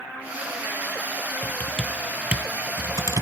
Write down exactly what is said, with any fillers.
(no speech)